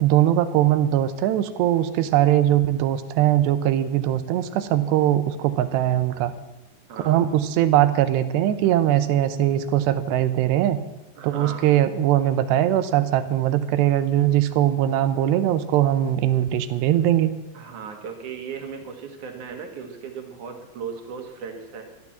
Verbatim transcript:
दोनों का कॉमन दोस्त है, उसको उसके सारे जो भी दोस्त हैं, जो करीबी दोस्त हैं, उसका सबको उसको पता है उनका। तो हम उससे बात कर लेते हैं कि हम ऐसे ऐसे इसको सरप्राइज दे रहे हैं, तो हाँ उसके वो हमें बताएगा और साथ साथ में मदद करेगा। जो जिसको वो नाम बोलेगा उसको हम इनविटेशन भेज देंगे। हाँ, क्योंकि ये हमें कोशिश करना है ना कि उसके जो बहुत क्लोज क्लोज फ्रेंड्स हैं